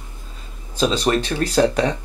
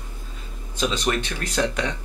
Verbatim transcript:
So let's wait to reset that.